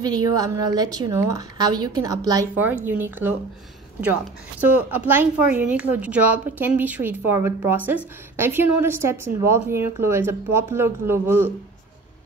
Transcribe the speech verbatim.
Video I'm gonna let you know how you can apply for Uniqlo job. So applying for Uniqlo job can be straightforward process. Now if you know the steps involved, Uniqlo is a popular global